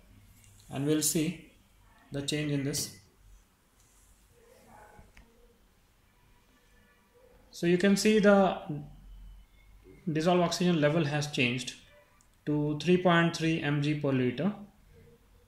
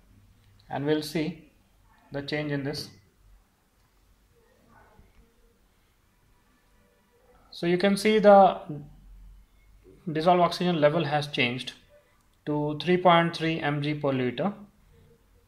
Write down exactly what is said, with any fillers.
and we'll see the change in this. So you can see the dissolved oxygen level has changed to three point three milligrams per liter.